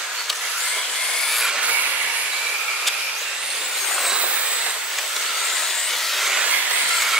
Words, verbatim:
(no speech)